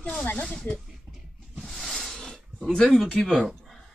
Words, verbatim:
今日は野宿。全部気分。